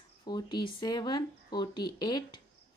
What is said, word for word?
forty-seven, forty-eight,